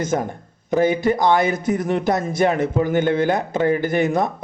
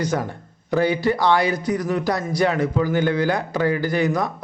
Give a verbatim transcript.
ആണ്. റേറ്റ് ആയിരത്തി ഇരുന്നൂറ്റി അഞ്ചാണ് ഇപ്പോൾ നിലവിലെ ട്രേഡ് ചെയ്യുന്ന